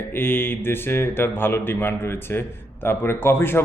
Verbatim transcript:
এই দেশে এটার ভালো ডিমান্ড রয়েছে। তারপরে কফি শপ